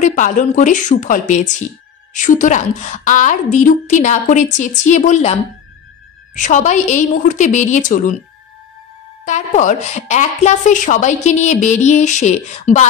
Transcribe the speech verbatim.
পালন করে সুফল পেয়েছি। সুতরাং আর দ্বিরুক্তি না করে চেঁচিয়ে বললাম, সবাই এই মুহূর্তে বেরিয়ে চলুন। তারপর এক লাফে সবাইকে নিয়ে বেরিয়ে এসে